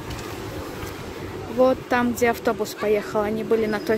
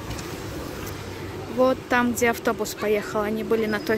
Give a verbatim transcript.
Вот там, где автобус поехал, они были на той